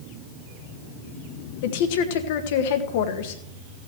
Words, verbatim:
The teacher took her to headquarters.